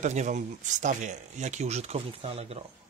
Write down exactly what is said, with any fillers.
Pewnie Wam wstawię, jaki użytkownik na Allegro